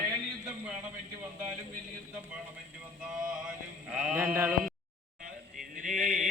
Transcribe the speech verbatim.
യുദ്ധം വേണമെങ്കിൽ വന്നാലും വലിയ യുദ്ധം വേണമെങ്കിൽ വന്നാലും രണ്ടാളും